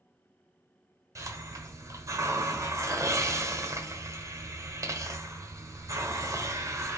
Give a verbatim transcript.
(no speech)